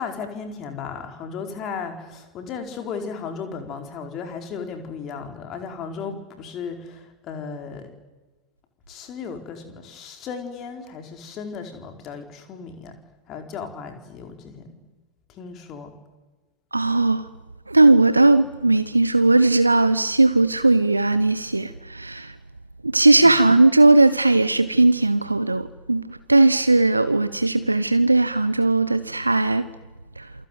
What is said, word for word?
上海菜偏甜吧，杭州菜我之前吃过一些杭州本帮菜，我觉得还是有点不一样的。而且杭州不是呃吃有个什么生腌还是生的什么比较出名啊，还有叫花鸡，我之前听说。哦，但我倒没听说，我只知道西湖醋鱼啊那些。其实杭州的菜也是偏甜口的，但是我其实本身对杭州的菜